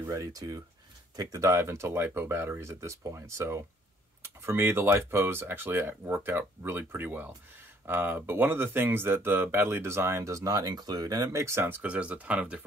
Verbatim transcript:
ready to take the dive into LiPo batteries at this point. So for me, the LiFePos actually worked out really pretty well. Uh, but one of the things that the Baddeley design does not include, and it makes sense because there's a ton of different